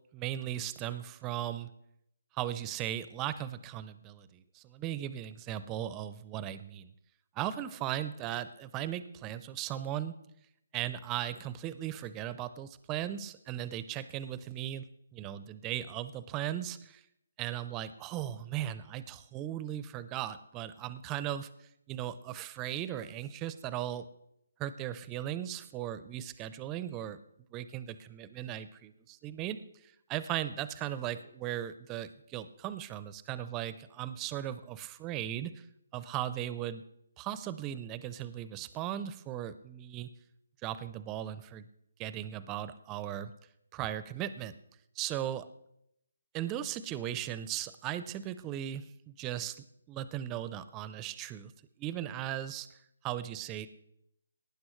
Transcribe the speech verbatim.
mainly stem from, how would you say, lack of accountability. So let me give you an example of what I mean. I often find that if I make plans with someone and I completely forget about those plans, and then they check in with me, you know, the day of the plans, and I'm like, oh man, I totally forgot. But I'm kind of, you know, afraid or anxious that I'll hurt their feelings for rescheduling or breaking the commitment I previously made. I find that's kind of like where the guilt comes from. It's kind of like I'm sort of afraid of how they would possibly negatively respond for me dropping the ball and forgetting about our prior commitment. So in those situations, I typically just let them know the honest truth, even as, how would you say,